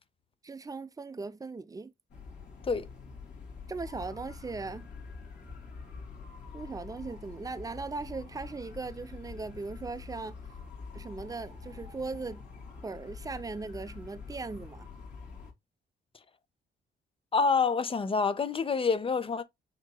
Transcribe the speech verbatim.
支撑分隔分离。对，这么小的东西，这么小的东西怎么？那难道它是它是一个就是那个，比如说像什么的，就是桌子或者下面那个什么垫子吗？啊，我想一下啊，跟这个也没有什么